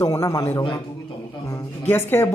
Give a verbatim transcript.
tong na mani rong. Gas ke